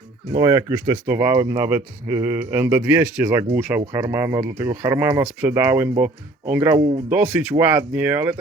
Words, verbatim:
No jak już testowałem, nawet N B dwieście zagłuszał Harmana, dlatego Harmana sprzedałem, bo on grał dosyć ładnie, ale